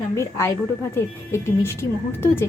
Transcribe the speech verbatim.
শাম্ভবীর আইবুড়ো ভাতের একটি মিষ্টি মুহূর্ত যে